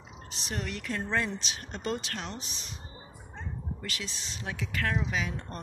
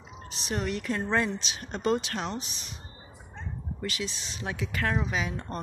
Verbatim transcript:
So you can rent a boathouse, which is like a caravan on